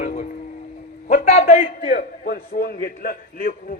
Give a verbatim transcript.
होता दैत्य पण सोंग घेतलं लेकरू